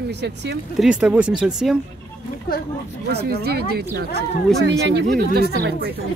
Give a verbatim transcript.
восемьдесят семь. триста восемьдесят семь. восемьдесят девять девятнадцать. восемьдесят девять девятнадцать.